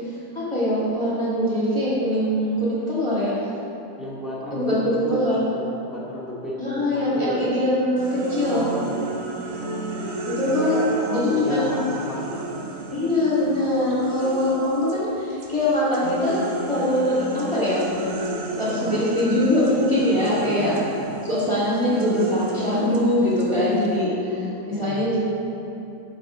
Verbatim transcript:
apa ya, warna kuning, jadi kayak kuning kuning telur ya? Yang buat Eh, bukan kerudung kuning telur. buat buat kerudung beca Heeh, yang sepatu ya? L-E-D yang kecil. Oh. Itu tuh Oh, itu tuh iya, memang paham paham. iya bener, kalau warna ungu kan kayak mata kita ter apa ya, tersugesti juga mungkin ya, kayak suasananya jadi sangat syahdu gitu kan, jadi misalnya